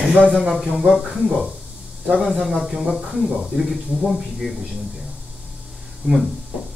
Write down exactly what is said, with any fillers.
중간 삼각형과 큰 거, 작은 삼각형과 큰 거 이렇게 두 번 비교해 보시면 돼요. 그러면